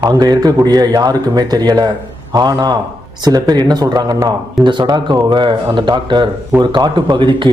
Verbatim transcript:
அங்கே இருக்கக்கூடிய யாருக்குமே தெரியலை. ஆனால் சில பேர் என்ன சொல்கிறாங்கன்னா, இந்த சடாக்கோவை அந்த டாக்டர் ஒரு காட்டு பகுதிக்கு